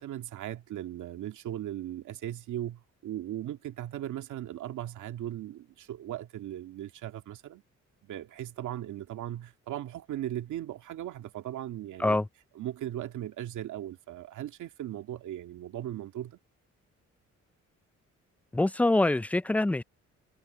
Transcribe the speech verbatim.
تَمَن ساعات لل للشغل الأساسي و و وممكن تعتبر مثلًا الأربع ساعات دول ش وقت لل للشغف مثلًا، ب بحيث طبعًا إن طبعًا طبعًا بحُكم إن الاتنين بقوا حاجة واحدة، فطبعًا يعني آه. ممكن الوقت ما يبقاش زي الأول، فهل شايف الموضوع يعني الموضوع بالمنظور ده؟ بُص، هو الفكرة مش